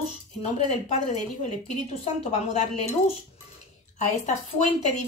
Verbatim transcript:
En nombre del Padre, del Hijo y del Espíritu Santo, vamos a darle luz a esta fuente divina.